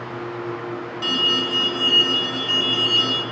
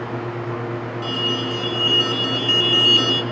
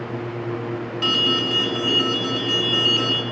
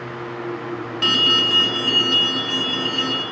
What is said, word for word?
(no speech)